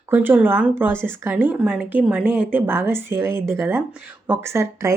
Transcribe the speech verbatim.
కొంచెం long process కానీ మనకి మనీ అయితే బాగా సేవ్ అయ్యిద్ది కదా. ఒకసారి ట్రై